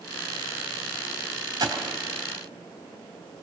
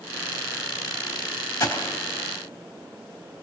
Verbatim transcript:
(no speech)